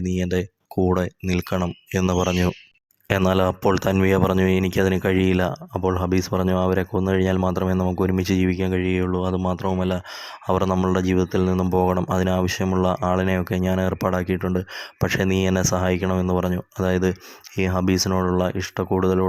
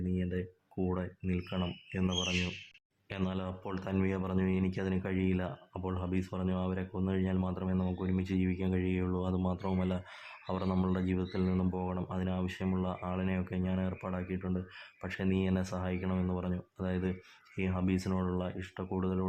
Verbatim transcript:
നീ എൻ്റെ കൂടെ നിൽക്കണം എന്ന് പറഞ്ഞു. എന്നാൽ അപ്പോൾ തൻവിയ പറഞ്ഞു, എനിക്കതിന് കഴിയില്ല. അപ്പോൾ ഹബീസ് പറഞ്ഞു, അവരെ കൊന്നു കഴിഞ്ഞാൽ മാത്രമേ നമുക്ക് ഒരുമിച്ച് ജീവിക്കാൻ കഴിയുകയുള്ളൂ. അതുമാത്രവുമല്ല, അവർ നമ്മളുടെ ജീവിതത്തിൽ നിന്നും പോകണം. അതിനാവശ്യമുള്ള ആളിനെയൊക്കെ ഞാൻ ഏർപ്പാടാക്കിയിട്ടുണ്ട്. പക്ഷേ നീ എന്നെ സഹായിക്കണമെന്ന് പറഞ്ഞു. അതായത് ഈ ഹബീസിനോടുള്ള ഇഷ്ടക്കൂടുതലോട്